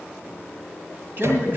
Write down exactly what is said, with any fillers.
Can you